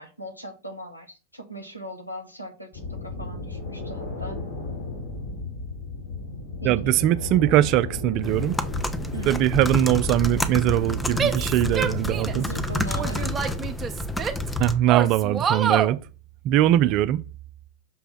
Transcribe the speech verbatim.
Molchat Doma var. Çok meşhur oldu. Bazı şarkıları TikTok'a falan düşmüştü hatta. Ya The Smiths'in birkaç şarkısını biliyorum. İşte bir Heaven Knows I'm Miserable gibi bir şeyle herhalde adı. Heh, Now da vardı sonunda, evet. Bir onu biliyorum.